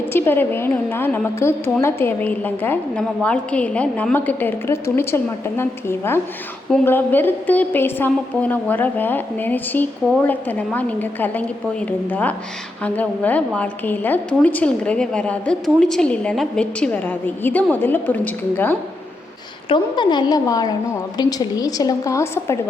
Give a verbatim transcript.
வெற்றி பெற வேணும்னா நமக்கு துணை தேவையில்லைங்க. நம்ம வாழ்க்கையில் நம்மக்கிட்ட இருக்கிற துணிச்சல் மட்டும்தான் தேவை. உங்களை வெறுத்து பேசாமல் போன உறவை நினச்சி கோலத்தனமாக நீங்கள் கலங்கி போயிருந்தால் அங்கே உங்கள் வாழ்க்கையில் துணிச்சல்ங்கிறதே வராது. துணிச்சல் இல்லைன்னா வெற்றி வராது. இதை முதல்ல புரிஞ்சுக்குங்க. ரொம்ப நல்லா வாழணும் அப்படின்னு சொல்லி சிலவங்க ஆசைப்படுவாங்க.